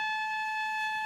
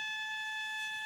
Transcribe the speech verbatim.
(no speech)